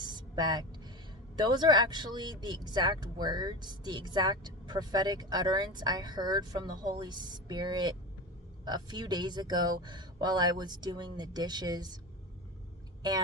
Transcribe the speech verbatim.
respect. Those are actually the exact words, the exact prophetic utterance I heard from the Holy Spirit a few days ago while I was doing the dishes.